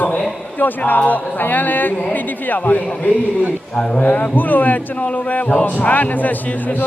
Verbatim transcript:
ပျော်ရွှင်တာပေါ့အရင်လည်းပီတိဖြစ်ရပါတယ်အခုလိုပဲကျွန်တော်လိုပဲပေါ့ငါးနှစ်ဆက်ရှိရွှေ